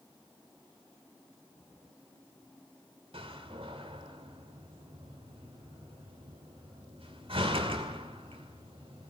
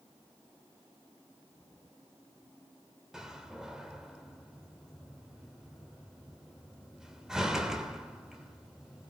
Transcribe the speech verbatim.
(no speech)